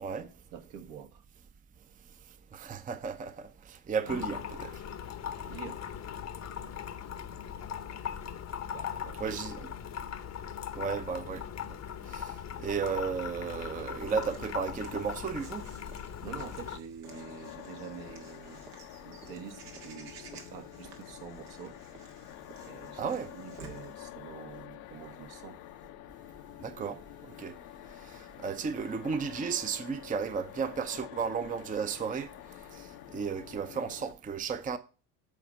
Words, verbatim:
Ouais. Faire que boire. Et un peu lire, peut-être. Lire. Ouais, j'y... Ouais, bah ouais. Et, euh... Et là, t'as préparé quelques morceaux, du coup? Non, non, en fait, j'ai, j'ai déjà mes playlists, je sais pas, plus de cent morceaux. Et ah ouais? Comment je me sens. D'accord, ok. Ah, tu sais, le, le bon D J, c'est celui qui arrive à bien percevoir l'ambiance de la soirée et euh, qui va faire en sorte que chacun